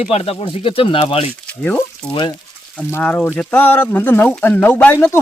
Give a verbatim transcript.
પાડતા પડશે કે ચમ ના પાડી એવું ઓય મારો છે તરત મને તો નવ નવ બાઈ નતો